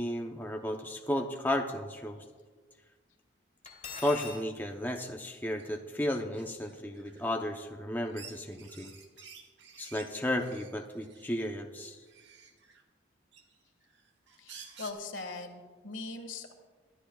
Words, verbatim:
or about scold cartoon shows. Social media lets us share that feeling instantly with others who remember the same thing. It's like therapy but with GIFs. Well said. Memes